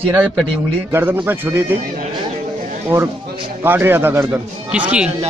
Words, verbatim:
सीना पे कटी उंगली, गर्दन पे छुरी थी और काट रहा था गर्दन। किसकी?